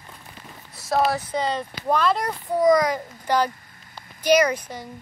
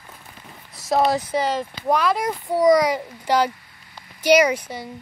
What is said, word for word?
So it says water for the garrison.